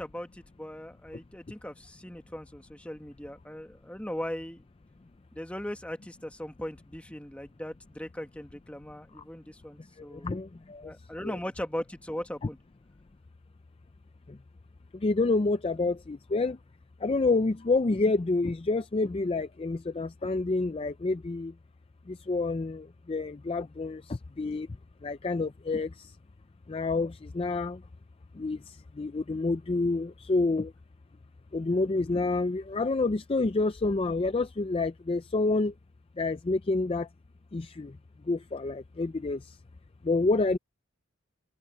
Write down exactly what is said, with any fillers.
about it, but I, I think I've seen it once on social media. I, I don't know why there's always artists at some point beefing like that. Drake and Kendrick Lamar, even this one. So I, I don't know much about it. So what happened? Okay, you don't know much about it. Well, I don't know. With what we hear though, it's just maybe like a misunderstanding. Like maybe this one, the Black Bones babe, like kind of ex. Now she's now with the Odumodu. So Odumodu is now. I don't know. The story is just somehow. I just feel like there's someone that is making that issue go for like maybe there's. But what I